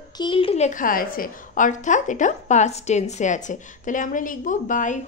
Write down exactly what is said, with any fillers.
Killed লেখা আছে, অর্থাৎ এটা পাস্ট টেন্সে আছে। তাহলে আমরা লিখব বাই